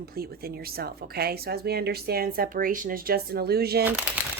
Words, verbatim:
complete within yourself, okay? So as we understand, separation is just an illusion.